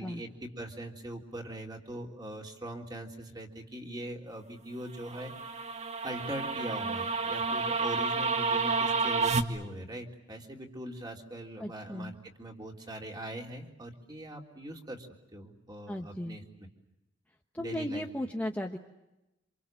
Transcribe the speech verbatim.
हाँ, अस्सी परसेंट से ऊपर रहेगा तो अ, स्ट्रॉन्ग चांसेस रहते हैं कि ये अ, वीडियो जो है अल्टर्ड किया हुआ है या फिर ओरिजिनल वीडियो में कुछ चेंजेस किए हुए हैं, राइट? ऐसे भी टूल्स आजकल बा अच्छा। मार्केट में बहुत सारे आए हैं और ये आप यूज़ कर सकते हो हाँ अ, जी। अपने इसमें तो मैं डेली ये लाइफ में। पूछना चाहती